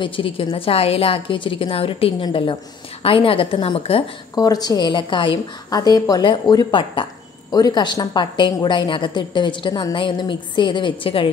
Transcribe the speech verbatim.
വെച്ചിരിക്കുന്ന ചായയിലാക്കി വെച്ചിരിക്കുന്ന ആ ഒരു ടിന്നുണ്ടല്ലോ, അതിനകത്ത് നമുക്ക് കുറച്ച് ഏലക്കായും അതേപോലെ ഒരു പട്ട ഒരു കഷ്ണം പട്ടയും കൂടെ അതിനകത്ത് ഇട്ട് വെച്ചിട്ട് നന്നായി ഒന്ന് മിക്സ് ചെയ്ത് വെച്ച് കഴിഞ്ഞ്